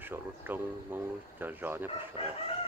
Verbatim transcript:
sổ lụt trông mong chờ gió nhé.